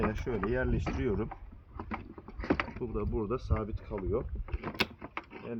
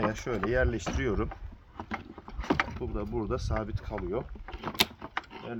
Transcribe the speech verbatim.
Yani şöyle yerleştiriyorum. Bu da burada sabit kalıyor. Yani